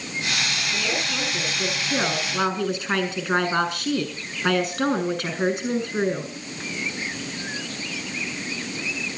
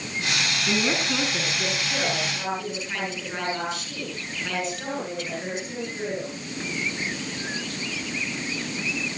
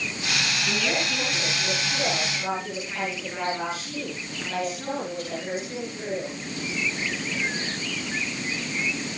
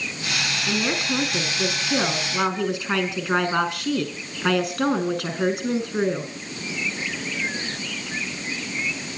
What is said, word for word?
A near tortoise was killed while he was trying to drive off sheep by a stone which a herdsman threw.